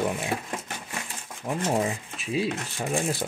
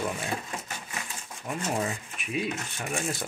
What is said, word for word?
on there. One more. Jeez, how did I miss a